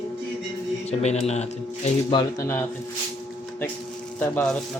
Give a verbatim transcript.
Sabay na natin. Ay, balot na natin. Tek, tayo balot na.